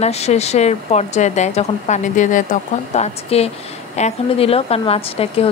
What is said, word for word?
না শেষের পর্যায়ে দেয়, যখন পানি দিয়ে দেয় তখন। তো আজকে এখনই দিল, কারণ মাছটাকে